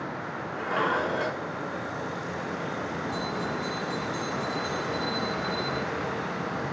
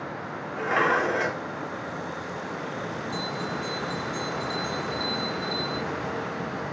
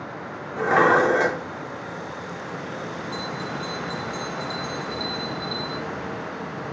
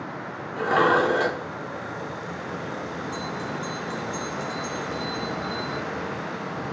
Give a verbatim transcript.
(no speech)